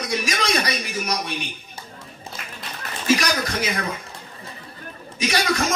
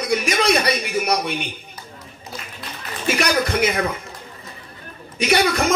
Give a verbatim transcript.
Little high me to my way. You got to come here. You got to come